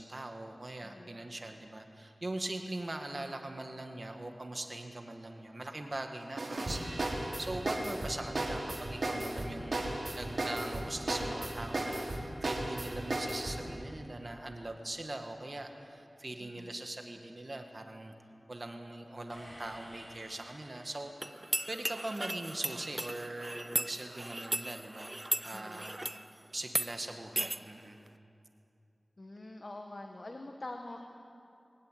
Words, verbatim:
tao o kaya pinansyal, 'di ba? Yung simpleng maalala ka man lang niya o kamustahin ka man lang niya, malaking bagay na para sa'yo. So, what more pa sa kanila kapag ikaw naman yung nagkamusta sa mga tao na feeling nila minsan sa sarili nila na unloved sila o kaya feeling nila sa sarili nila parang walang walang taong may care sa kanila. So, pwede ka pa maging susi or magsilbing naman nila, di ba? Ah, sigla sa buhay. Mm. Hmm, oo nga 'no. Alam mo tama